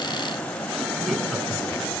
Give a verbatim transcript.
(no speech)